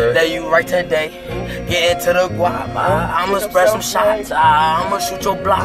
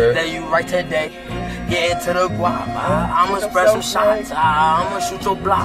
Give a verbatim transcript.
That you right today. Get into the guap. I'ma spread some shots. I'ma shoot your block.